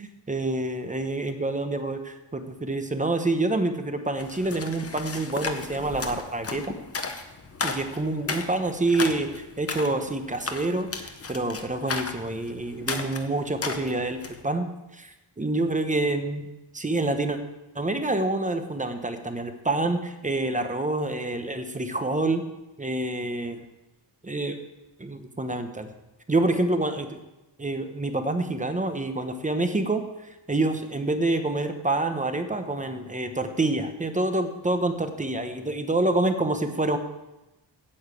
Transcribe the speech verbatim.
Eh, en, en Colombia por, por preferir eso. No, sí, yo también prefiero el pan. En Chile tenemos un pan muy bueno que se llama la marraqueta. Y que es como un, un pan así, hecho así casero, pero, pero es buenísimo y, y tiene muchas posibilidades. El pan, yo creo que sí, en Latinoamérica es uno de los fundamentales también. El pan, eh, el arroz, el, el frijol, eh, eh, fundamental. Yo, por ejemplo, cuando, eh, mi papá es mexicano y cuando fui a México, ellos en vez de comer pan o arepa, comen eh, tortilla, eh, todo, todo, todo con tortilla y, y todo lo comen como si fuera